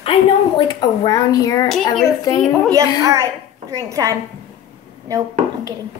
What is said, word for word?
I know, like, around here, Get everything. Your feet. Yep, alright. Drink time. Nope, I'm kidding.